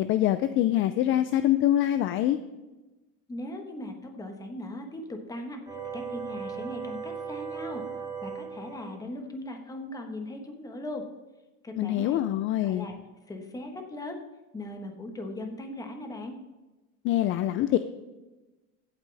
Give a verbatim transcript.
Thì bây giờ cái thiên hà sẽ ra sao trong tương lai vậy? Nếu như mà tốc độ sản nở tiếp tục tăng á, thì các thiên hà sẽ ngày càng cách xa nhau và có thể là đến lúc chúng ta không còn nhìn thấy chúng nữa luôn. Kịch Mình bản hiểu này gọi rồi. là sự xé rách lớn, nơi mà vũ trụ dần tan rã nè bạn. Nghe lạ lẫm thiệt.